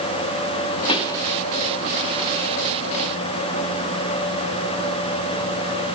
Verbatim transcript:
(no speech)